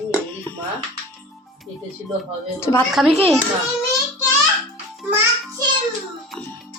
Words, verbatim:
তুই ভাত খাবি কি?